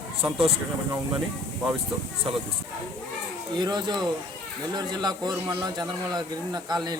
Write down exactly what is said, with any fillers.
సంతోషకరంగా ఉందని భావిస్తూ సెలవు తీసుకుంటాం. ఈరోజు నెల్లూరు జిల్లా కోరు మండలం చంద్రమూల గిరిజన కాలనీ